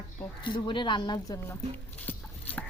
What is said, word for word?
দুপুরে রান্নার জন্য।